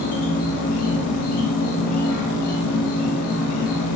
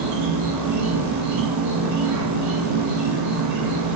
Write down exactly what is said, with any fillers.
(no speech)